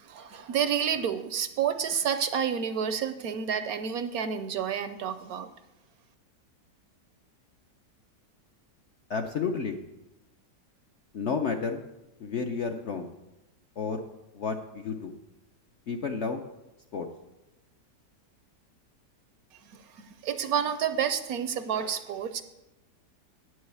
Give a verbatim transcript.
They really do. Sports is such a universal thing that anyone can enjoy and talk about. Absolutely. No matter where you are from or what you do, people love sports. It's one of the best things about sports.